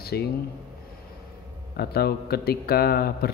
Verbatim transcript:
asing atau ketika ber